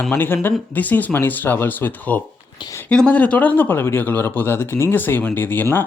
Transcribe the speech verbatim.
Manikandan, this is Mani's travels with hope. இது மாதிரி தொடர்ந்து பல வீடியோக்கள் வரப்போகுது. அதுக்கு நீங்கள் செய்ய வேண்டியது எல்லாம்